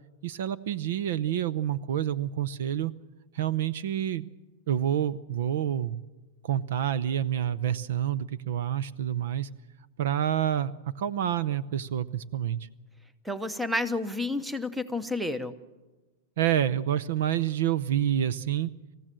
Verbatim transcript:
E se ela pedir ali alguma coisa, algum conselho, realmente eu vou vou contar ali a minha versão do que que eu acho e tudo mais, para acalmar, né, a pessoa principalmente. Então você é mais ouvinte do que conselheiro? É, eu gosto mais de ouvir, assim,